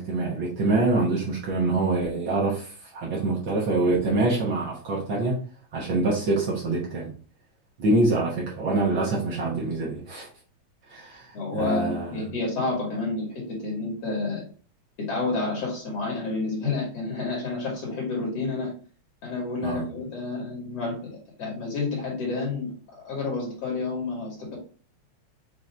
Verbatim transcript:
اجتماعي. الاجتماعي ما عندوش مشكلة إن هو يعرف حاجات مختلفة ويتماشى مع أفكار تانية عشان بس يكسب صديق تاني. دي ميزة على فكرة، وأنا للأسف مش عندي الميزة دي. هو آه هي هي صعبة كمان من حتة إن أنت تتعود على شخص معين. أنا بالنسبة لي كان عشان أنا شخص بحب الروتين، أنا أنا بقول أنا آه أنا ما لا، ما زلت لحد الآن أقرب أصدقاء لي هم أصدقاء